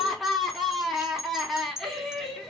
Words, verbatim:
(no speech)